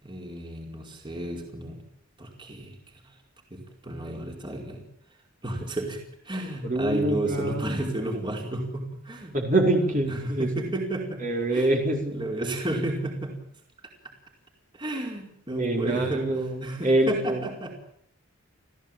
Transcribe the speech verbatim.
Eh, no sé, es como, ¿por qué? ¿Por qué ponen a llevar esta vaina? No, en serio. Ay, no, eso no Bruno. parece un humano. Ay, ¿qué es eso? Bebés, Le voy a hacer. No puedo. enano, elfo.